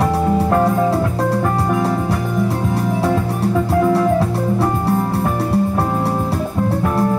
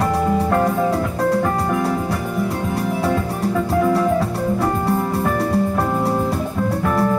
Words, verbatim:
(no speech)